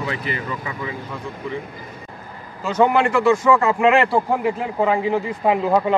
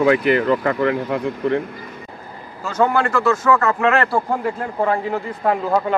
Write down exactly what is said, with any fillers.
সবাইকে রক্ষা করেন, হেফাজত করেন। তো সম্মানিত দর্শক, আপনারা এতক্ষণ দেখলেন কোরাঙ্গী নদী স্থান লোহাকলা